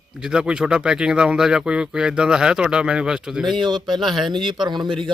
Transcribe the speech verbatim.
ਜਿੱਦਾਂ ਕੋਈ ਛੋਟਾ ਪੈਕਿੰਗ ਦਾ ਹੁੰਦਾ ਜਾਂ ਕੋਈ ਕੋਈ ਇਦਾਂ ਦਾ ਹੈ ਤੁਹਾਡਾ ਮੈਨੀਫੈਸਟੋ ਦੇ ਵਿੱਚ? ਨਹੀਂ, ਉਹ ਪਹਿਲਾਂ ਹੈ ਨਹੀਂ ਜੀ, ਪਰ ਹੁਣ ਮੇਰੀ